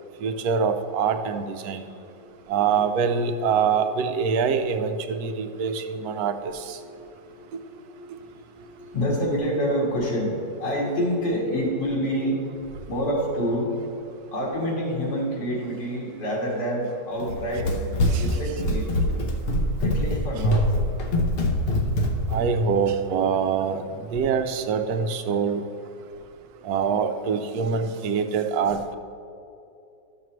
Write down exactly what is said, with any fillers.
Future of art and design. Uh, well, uh, will A I eventually replace human artists? That's a million dollar question. I think it will be more of tool, augmenting human creativity rather than outright replacing it, at least for now. I hope uh, there are certain soul uh, to human created art